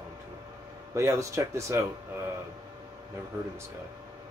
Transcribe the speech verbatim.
But yeah, let's check this out. Uh, never heard of this guy.